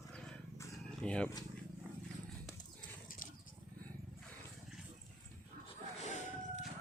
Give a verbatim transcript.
นี่ครับ